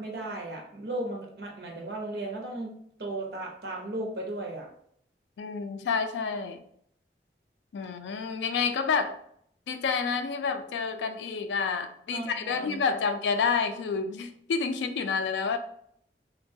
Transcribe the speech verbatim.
ไม่ได้อ่ะโลกมันหมายถึงว่าโรงเรียนก็ต้องโตตาตามโลกไปด้วยอ่ะอืมใช่ใช่อืมยังไงก็แบบดีใจนะที่แบบเจอกันอีกอ่ะดีใจด้วยที่แบบจำแกได้คือที่จริงคิดอยู่นานเลยนะว่า